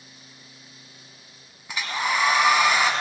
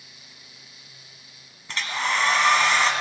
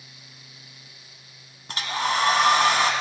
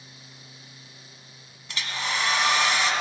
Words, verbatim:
(no speech)